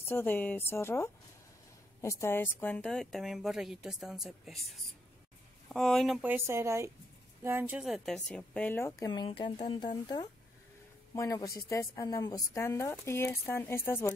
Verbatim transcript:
Esto de zorro está a descuento y también borreguito está a once pesos. Hoy no puede ser, hay ganchos de terciopelo que me encantan tanto. Bueno, por si ustedes andan buscando, y están estas bolsitas.